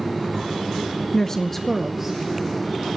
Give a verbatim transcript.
nursing squirrels.